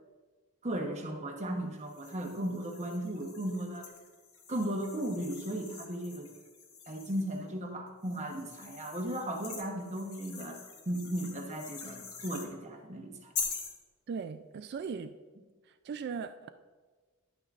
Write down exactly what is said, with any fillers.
个人生活、家庭生活，他有更多的关注，有更多的、更多的顾虑，所以他对这个哎金钱的这个把控啊、理财呀、啊，我觉得好多家庭都是这个女的在这个做这个家庭的理财。对，所以就是。